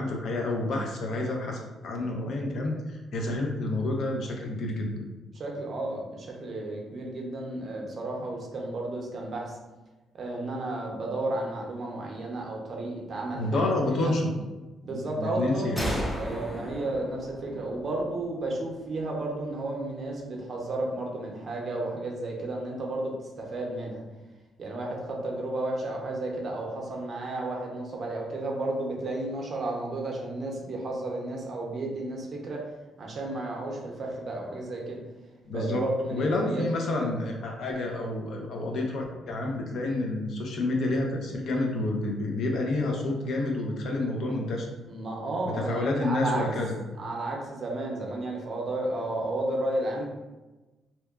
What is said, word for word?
في الحقيقة أو بحث أنا عايز أبحث عنه أو أيا كان، هي سهلت الموضوع ده بشكل كبير جدا. بشكل اه بشكل كبير جدا آه، بصراحة. وسكان برضه سكان بحث، آه، ان انا بدور عن معلومة معينة او طريقة عمل حاجة ضاع معينة. بتنشر بالظبط، اه بتنسي يعني. بتنشر، آه، هي نفس الفكرة. وبرضه بشوف فيها برضه ان هو من ناس بتحذرك برضه من حاجة وحاجات زي كده، ان انت برضه بتستفاد منها. يعني واحد خد تجربة وحشة او حاجة زي كده، او حصل معاه واحد نصب عليه او كده، برضه بتلاقيه نشر على الموضوع ده عشان الناس بيحذر الناس او بيدي الناس فكرة عشان ما يقعوش في الفخ ده او حاجة زي كده. فدي برضه بالظبط. من ولو في الحاجات. مثلا حاجة أو أو قضية رأي عام، بتلاقي إن السوشيال ميديا ليها تأثير جامد وبيبقى ليها صوت جامد وبتخلي الموضوع منتشر ما اه يعني بتفاعلات على الناس وهكذا. عكس على عكس زمان زمان، يعني في قضايا قواضي الرأي العام